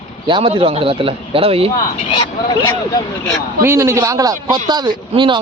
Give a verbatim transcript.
ஏமாத்திடுவாங்க சில இடத்துல. இடம் வை மீன் இன்னைக்கு வாங்கலாம், கொத்தாது மீன்.